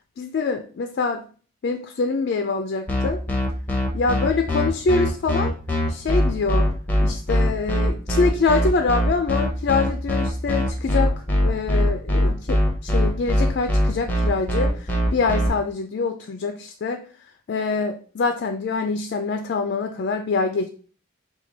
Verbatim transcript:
Biz de mesela benim kuzenim bir ev alacaktı. Ya, böyle konuşuyoruz falan, şey diyor, işte, eee, içinde kiracı var abi ama kiracı diyor, işte, çıkacak, eee, ki şey, gelecek ay çıkacak kiracı. Bir ay sadece diyor oturacak, işte. Eee, zaten diyor, hani, işlemler tamamlanana kadar bir ay geç